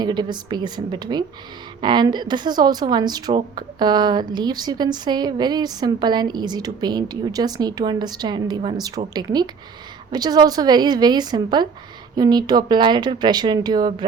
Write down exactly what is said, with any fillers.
negative space in between. And this is also one stroke uh, leaves, you can say. Very simple and easy to paint. You just need to understand the one stroke technique, which is also very very simple. You need to apply a little pressure into your brush